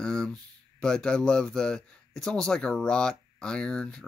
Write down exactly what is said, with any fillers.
Um, but I love the, it's almost like a wrought iron